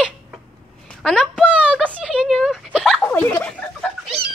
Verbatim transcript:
Anak apa? Kasihannya. Oh my god.